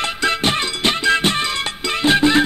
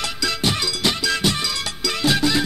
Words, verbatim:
(no speech)